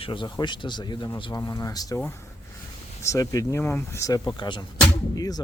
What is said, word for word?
Якщо захочете, заїдемо з вами на ес те о, все піднімемо, все покажемо. І